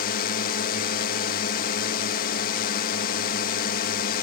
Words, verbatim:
(no speech)